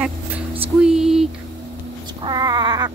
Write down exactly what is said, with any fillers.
Squeak! Squawk!